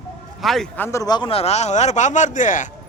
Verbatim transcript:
Hi, అందరు బాగున్నారా? యారు బామ్మర్ది?